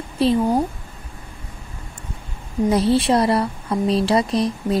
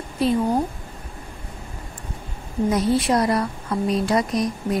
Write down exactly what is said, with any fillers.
हूँ। नहीं शारा, हम मेंढक हैं।